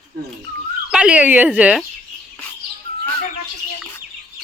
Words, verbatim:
পালিয়ে গিয়েছে।